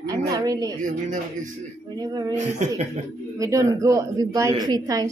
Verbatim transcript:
We I'm never, not really. Yeah, we never get sick. We never really sick. We don't go. We buy three times